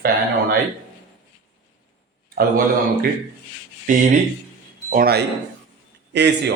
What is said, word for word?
Fan ഓണായി. അതുപോലെ നമുക്ക് ടി വി ഓണായി, എ സി